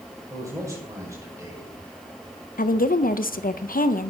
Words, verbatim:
Well, it's no surprise to David. Having given notice to their companions,